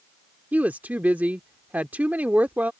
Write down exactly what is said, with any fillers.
He was too busy, had too many worthwhile